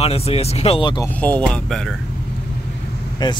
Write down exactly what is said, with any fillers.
Honestly, it's gonna look a whole lot better. It's